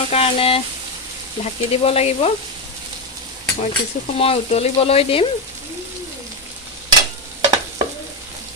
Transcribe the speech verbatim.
কাৰণে ঢাকি দিব লাগিব মই কিছু সময় উতলিবলৈ দিম